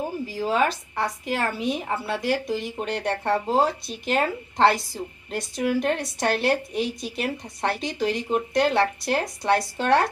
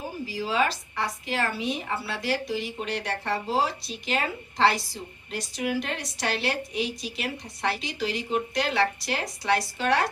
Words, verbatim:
Viewers, আজকে আমি আপনাদের তৈরি করে দেখাবো চিকেন থাই স্যুপ। রেস্টুরেন্টের স্টাইলে এই চিকেন থাইটি তৈরি করতে লাগছে স্লাইস করা